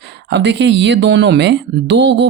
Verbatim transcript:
अब देखिए ये दोनों में दो गो